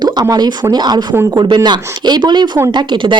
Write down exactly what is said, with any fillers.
কিন্তু আমার এই ফোনে আর ফোন করবেন না। এই বলেই ফোনটা কেটে দেয়।